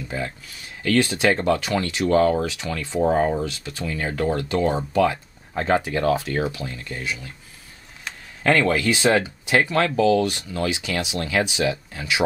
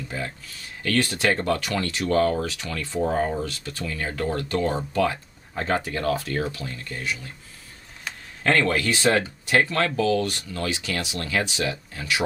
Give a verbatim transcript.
back. It used to take about twenty-two hours, twenty-four hours between their door to door, but I got to get off the airplane occasionally. Anyway, he said, take my Bose noise-canceling headset and try